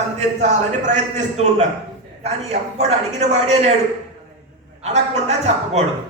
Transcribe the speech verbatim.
అందించాలని ప్రయత్నిస్తూ ఉంటారు. కానీ ఎప్పుడు అడిగిన వాడే లేడు, అడగకుండా చెప్పకూడదు.